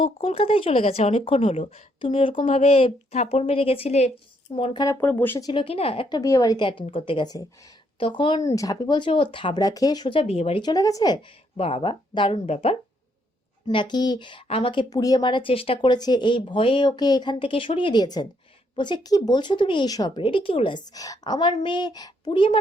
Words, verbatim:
ও কলকাতায় চলে গেছে, অনেকক্ষণ হলো। তুমি ওরকমভাবে থাপড় মেরে গেছিলে, মন খারাপ করে বসেছিল কি না, একটা বিয়ে বাড়িতে অ্যাটেন্ড করতে গেছে। তখন ঝাঁপি বলছে ও থাবড়া খেয়ে সোজা বিয়ে বাড়ি চলে গেছে। বাবা, দারুণ ব্যাপার। নাকি আমাকে পুড়িয়ে মারার চেষ্টা করেছে, এই ভয়ে ওকে এখান থেকে সরিয়ে দিয়েছেন? বলছে কি বলছো তুমি এইসব, রেডিকিউলাস। আমার মেয়ে পুড়িয়ে